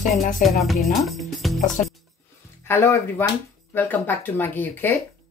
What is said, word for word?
என்ன செய்யறோம் அப்படின்னா first hello everyone, welcome back to Maggi UK.